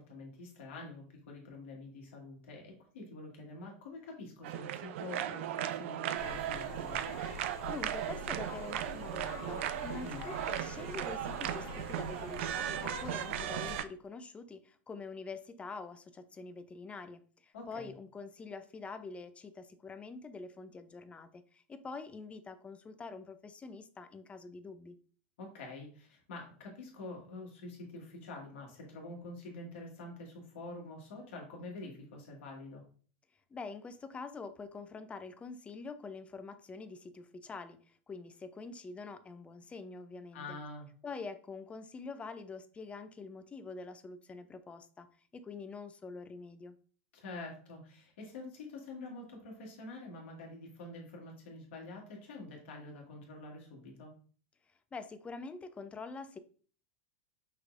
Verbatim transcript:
comportamentista hanno piccoli problemi di salute e quindi ti volevo chiedere, ma come capisco se questa cosa riconosciuti come università o associazioni veterinarie. Ok, Poi un consiglio affidabile cita sicuramente delle fonti aggiornate e poi invita a consultare un professionista in caso di dubbi. ok, ma capisco eh, sui siti ufficiali, ma se trovo un consiglio interessante su forum o social, come verifico se è valido? Beh, in questo caso puoi confrontare il consiglio con le informazioni di siti ufficiali, quindi se coincidono è un buon segno, ovviamente. Ah, Poi ecco, un consiglio valido spiega anche il motivo della soluzione proposta e quindi non solo il rimedio. certo. E se un sito sembra molto professionale, ma magari diffonde informazioni sbagliate, c'è un dettaglio da controllare subito? Beh, sicuramente controlla se